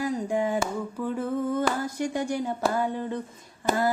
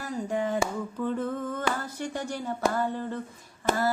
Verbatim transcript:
ఆనందరూపుడు ఆశ్రిత జన పాలుడు